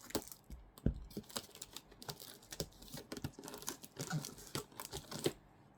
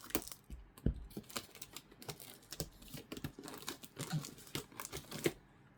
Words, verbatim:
(no speech)